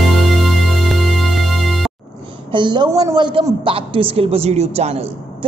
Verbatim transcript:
Hello and welcome back to Skill Buzz YouTube channel.